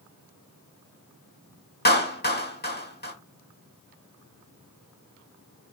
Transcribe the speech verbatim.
(no speech)